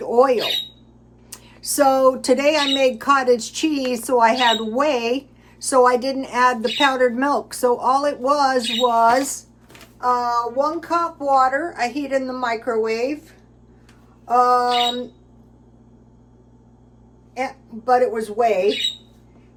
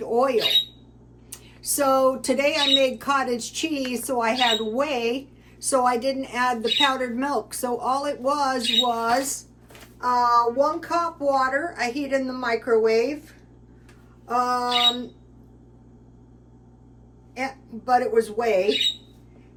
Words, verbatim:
oil. So today I made cottage cheese, so I had whey, so I didn't add the powdered milk. So all it was was uh, one cup water I heat in the microwave, um, and, but it was whey.